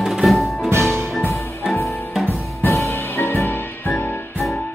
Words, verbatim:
(no speech)